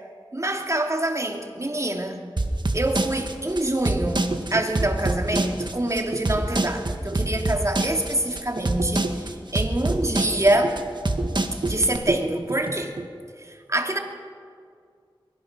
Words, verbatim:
Marcar o casamento. Menina, eu fui em junho agendar o casamento com medo de não ter data. Eu queria casar especificamente em um dia de setembro. Por quê? Aqui na